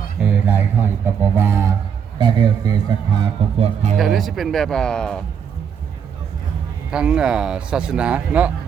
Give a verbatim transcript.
เออหลายห้อยกับบอกว่าการเดียวเตศรัทธาของพวกเขาแต่นี่สิเป็นแบบทางศาสนาเนาะ